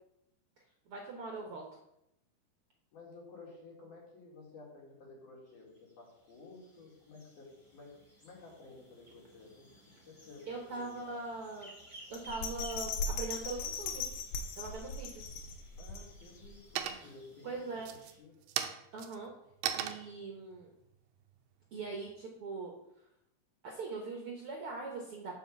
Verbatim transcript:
Vai que uma hora eu volto. Mas o crochê, como é que você aprende a fazer crochê? Você faz curso? Como é que você, como é, como é que aprende a fazer crochê? Eu tava, eu tava aprendendo pelo YouTube. Tava vendo vídeo. Ah, sim. Pois é. Aham. Uhum. E, e aí, tipo, assim, eu vi uns vídeos legais, assim, da